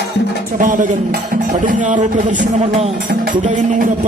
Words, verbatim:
ബാലകൻ പടിഞ്ഞാറോട്ട് ദർശനമുള്ള തുടയന്നൂർ